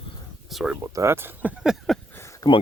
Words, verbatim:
Sorry about that. Come on.